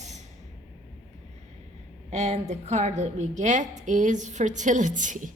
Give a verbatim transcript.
And the card that we get is fertility.